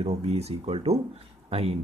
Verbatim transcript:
zero b is equal to nine.